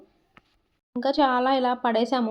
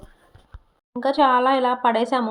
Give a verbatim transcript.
ఇంకా చాలా ఇలా పడేసాము.